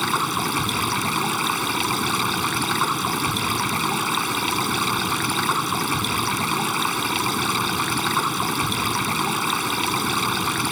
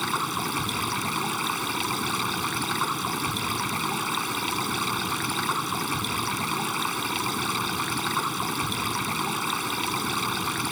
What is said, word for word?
(no speech)